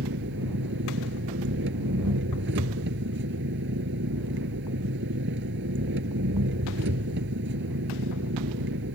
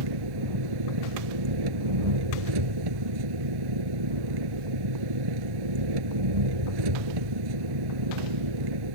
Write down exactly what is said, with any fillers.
(no speech)